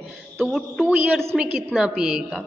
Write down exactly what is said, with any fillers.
तो वो two years में कितना पिएगा?